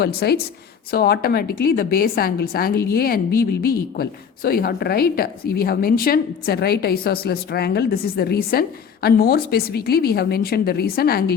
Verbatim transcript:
equal sides. So automatically the base angles, angle A and B will be equal. So you have to write, we have mentioned it's a right isosceles triangle. This is the reason, and more specifically we have mentioned the reason angle